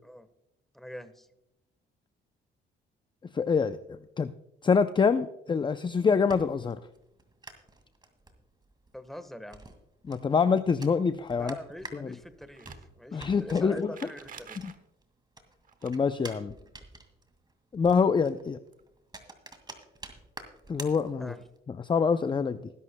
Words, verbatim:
اه انا جاهز. ف- يعني كانت سنة كام اللي أسسوا فيها جامعة الأزهر؟ انت بتهزر يا عم. ما أنت بقى عمال تزنقني في لا حيوانات انا ماليش كتير. ماليش في التاريخ، ماليش في التاريخ، اسال اي سؤال تاني غير التاريخ. طب ماشي يا عم. ما هو يعني يعني اللي هو ما ها. صعب أوي أسألها لك دي.